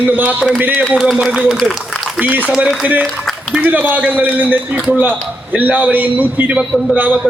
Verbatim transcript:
എന്ന് മാത്രം വിനയപൂർവ്വം പറഞ്ഞുകൊണ്ട് ഈ സമരത്തിന് വിവിധ ഭാഗങ്ങളിൽ നിന്ന് എത്തിയിട്ടുള്ള എല്ലാവരെയും നൂറ്റി ഇരുപത്തി ഒൻപതാമത്തെ